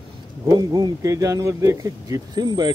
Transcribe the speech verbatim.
घूम घूम के जानवर देखे, जिप्सी में बैठ